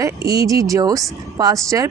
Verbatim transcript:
E G Jose, pastor,